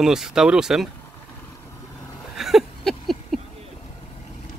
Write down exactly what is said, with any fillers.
Z Taurusem.